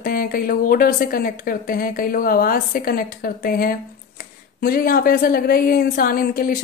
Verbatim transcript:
हैं, कई लोग ओडर से कनेक्ट करते हैं, कई लोग आवाज से कनेक्ट करते हैं। मुझे यहाँ पे ऐसा लग रहा है ये इंसान इनके लिए